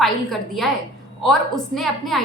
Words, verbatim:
file कर दिया है और उसने अपने